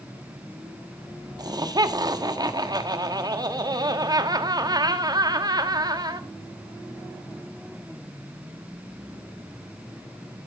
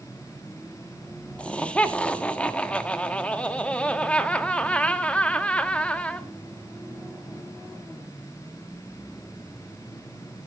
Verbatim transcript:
(no speech)